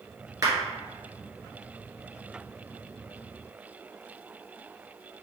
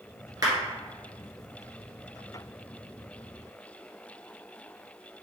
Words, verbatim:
(no speech)